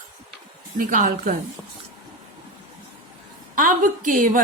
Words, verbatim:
निकालकर अब केवल